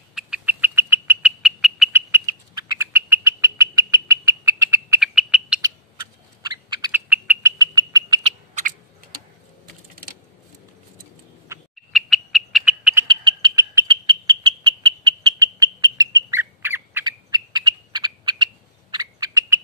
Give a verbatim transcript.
(no speech)